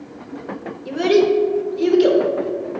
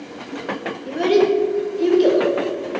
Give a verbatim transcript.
You ready? Here we go.